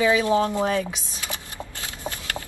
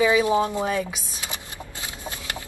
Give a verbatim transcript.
Very long legs.